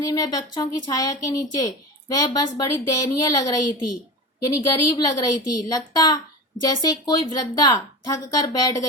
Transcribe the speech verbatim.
में वृक्षों की छाया के नीचे वह बस बड़ी दयनीय लग रही थी, यानी गरीब लग रही थी। लगता जैसे कोई वृद्धा थक कर बैठ गई